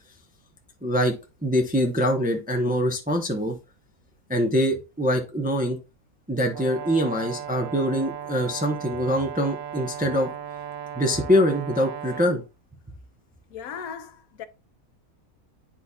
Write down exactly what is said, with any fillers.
Like they feel grounded and more responsible, and they like knowing that their E M Is are building uh, something long term instead of disappearing without return. Yes,